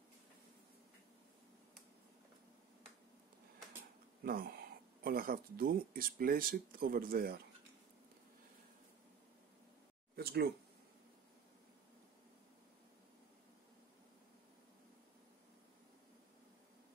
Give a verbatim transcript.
Now all I have to do is place it over there. Let's glue.